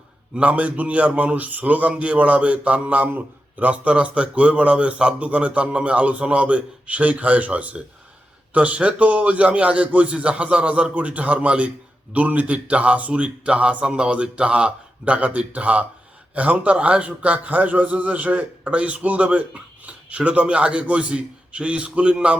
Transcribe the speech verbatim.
নামে দুনিয়ার মানুষ স্লোগান দিয়ে বেড়াবে, তার নাম রাস্তা রাস্তায় কয়ে বেড়াবে, সাত দোকানে তার নামে আলোচনা হবে, সেই খায়েশ হয়েছে। তো সে তো ওই যে আমি আগে কইছি যে হাজার হাজার কোটি টাকার মালিক, দুর্নীতির টাহা, চুরির টাহা, চান্দাবাজির টাহা, ডাকাতির টাহা। এখন তার আয়েস খায়েশ হয়েছে যে সে একটা স্কুল দেবে। সেটা তো আমি আগে কইছি, সেই স্কুলের নাম